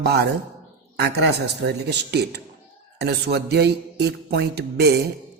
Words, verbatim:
બાર આંકડાશાસ્ત્ર એટલે કે સ્ટેટ. એનો સ્વાધ્યાય એક પોઈન્ટ બે